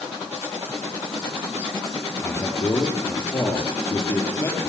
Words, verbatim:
Satu, four,